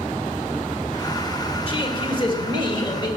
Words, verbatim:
She accuses me of being